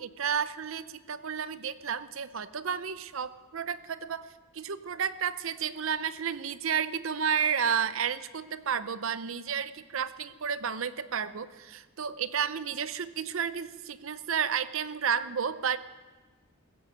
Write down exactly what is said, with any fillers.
এটা আসলে চিন্তা করলে আমি দেখলাম যে হয়তো বা আমি সব প্রোডাক্ট হয়তো বা কিছু প্রোডাক্ট আছে যেগুলো আমি আসলে নিজে আর কি তোমার অ্যারেঞ্জ করতে পারবো বা নিজে আর কি ক্রাফটিং করে বানাইতে পারবো। তো এটা আমি নিজস্ব কিছু আর কি সিগনেচার আইটেম রাখবো, বাট